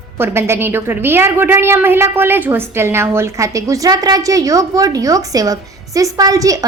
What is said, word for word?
પોરબંદરની doctor we are Godhaniya મહિલા college હોસ્ટેલના hall ખાતે ગુજરાત રાજ્ય યોગ બોર્ડ યોગ સેવક શિષપાલજી